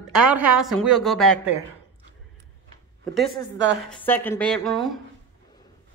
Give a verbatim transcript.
outhouse and we'll go back there. But this is the second bedroom.